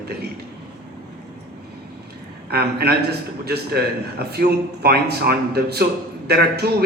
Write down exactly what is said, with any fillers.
the lead. Um, and I'll just just uh, a few points on the. So there are two